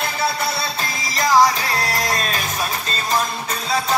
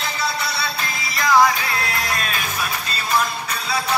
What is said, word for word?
रे संती मंडल